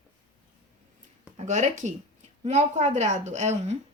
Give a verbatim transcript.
Agora aqui, um ao quadrado é um.